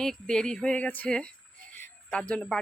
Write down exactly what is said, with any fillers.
অনেক দেরি হয়ে গেছে, তার জন্য